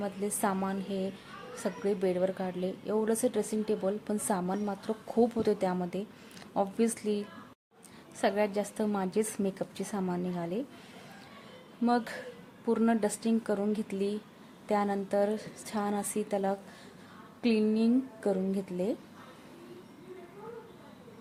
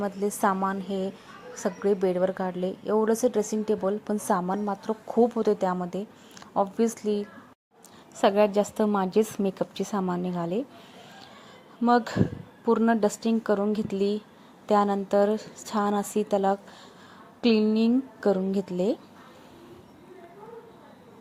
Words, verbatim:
मधले सामान हे सगळे बेडवर काढले. एवढंच ड्रेसिंग टेबल, पण सामान मात्र खूप होते त्यामध्ये. ऑब्व्हियसली सगळ्यात जास्त माझेच मेकअपचे सामान निघाले. मग पूर्ण डस्टिंग करून घेतली. त्यानंतर छान अशी त्याला क्लिनिंग करून घेतले.